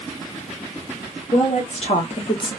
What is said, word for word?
Well, let's talk. If it's